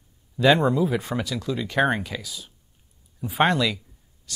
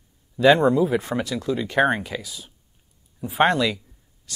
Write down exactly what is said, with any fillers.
Then remove it from its included carrying case. And finally,